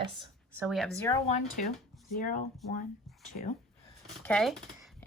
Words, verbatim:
this. So we have zero, one, two, zero, one, two. Okay.